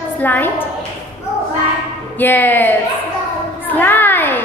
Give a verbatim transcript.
Slide? Yes. Slide.